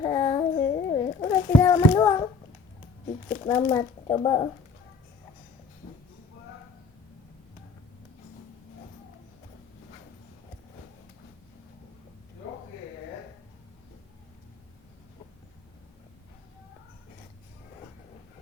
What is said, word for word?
Uh, udah tiga halaman doang. Dikit banget, coba.